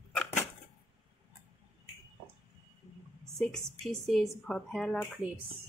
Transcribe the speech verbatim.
Six pieces propeller clips.